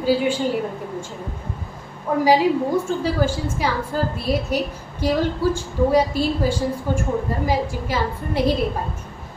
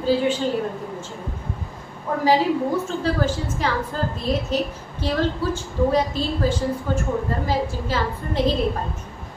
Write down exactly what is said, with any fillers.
Graduation level के पूछे हुए थे और मैंने मोस्ट ऑफ द क्वेश्चंस के आंसर दिए थे, केवल कुछ दो या तीन क्वेश्चंस को छोड़कर मैं जिनके आंसर नहीं दे पाई थी।